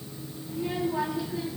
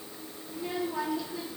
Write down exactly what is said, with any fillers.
No one could